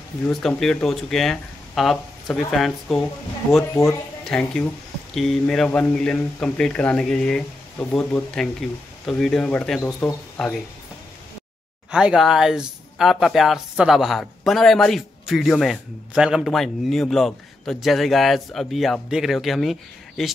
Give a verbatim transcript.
Views complete हो चुके हैं। आप सभी फ्रेंड्स को बहुत बहुत थैंक यू कि मेरा वन मिलियन कंप्लीट कराने के लिए, तो बहुत बहुत थैंक यू। तो वीडियो में बढ़ते हैं दोस्तों आगे। हाय गाइस, आपका प्यार सदाबहार बना रहे हमारी वीडियो में। Welcome to my new blog. तो जैसे गाइस अभी आप देख रहे हो कि हम इस